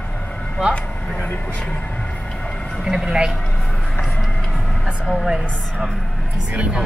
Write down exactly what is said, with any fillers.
What? We're gonna be pushing. We're gonna be late, as always. Um, we're gonna